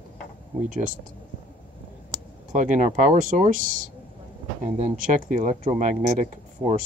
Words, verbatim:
we just plug in our power source and then check the electromagnetic force